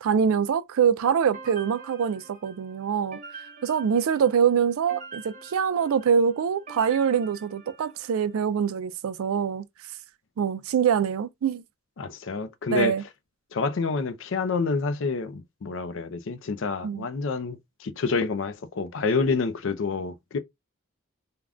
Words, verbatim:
다니면서 그 바로 옆에 음악 학원이 있었거든요. 그래서 미술도 배우면서 이제 피아노도 배우고 바이올린도 저도 똑같이 배워본 적이 있어서 어, 신기하네요. 아, 진짜요? 근데 네. 저 같은 경우에는 피아노는 사실 뭐라 그래야 되지? 진짜 음. 완전 기초적인 것만 했었고, 바이올린은 그래도 꽤